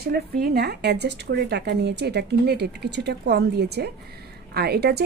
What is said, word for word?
আসলে ফ্রি না, অ্যাডজাস্ট করে টাকা নিয়েছে। এটা কিনলে এটা একটু কিছুটা কম দিয়েছে। আর এটা যে